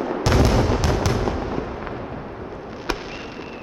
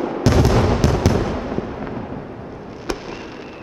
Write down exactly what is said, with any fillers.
(no speech)